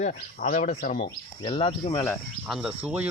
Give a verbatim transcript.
அதை விட சிரமம் எல்லாத்துக்கும் மேலே அந்த சுவையும்